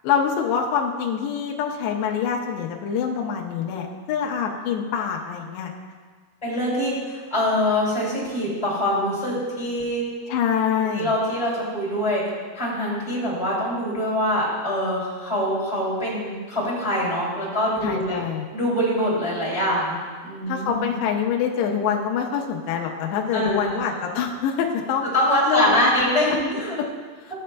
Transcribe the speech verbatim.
เรารู้สึกว่าความจริงที่ต้องใช้มารยาทส่วนใหญ่จะเป็นเรื่องประมาณนี้แหละ เสื้ออาบ กลิ่นปาก อะไรอย่างเงี้ย เป็นเรื่องที่ เอ่อ เซนซิทิฟ ต่อความรู้สึกที่ ใชที่เรา ่ ที่เราจะคุยด้วย ทั้ง ๆ ที่แบบว่าต้องดูด้วยว่า เอ่อ เขา เขาเป็น เขาเป็นใครเนาะ แล้วก็ใดูแบช่ บ ๆ ดูบริบทหลาย ๆ อย่าง อืถ้าเขาเป็นม ใครที่ไม่ได้เจอทุกวันก็ไม่ค่อยสนใจหรอก แต่ถ้าเจอทุกวันก็อาจจะ ต้อง อาจจะต้อง ก็ต้องรักษาหน้านิดหนึ่ง